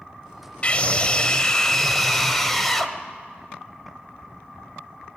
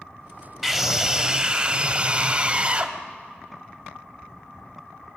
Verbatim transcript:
(no speech)